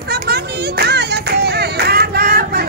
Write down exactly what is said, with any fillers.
Kapangita ya se